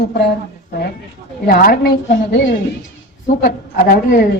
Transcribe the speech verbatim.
சூப்பரா இருந்தது சார். இதை ஆர்கனைஸ் பண்ணது சூப்பர். அதாவது